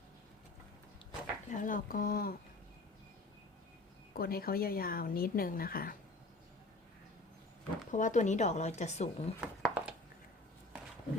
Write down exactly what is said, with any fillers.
แล้วเราก็กดให้เขายาวๆนิดนึงนะคะเพราะว่าตัวนี้ดอกเราจะสูง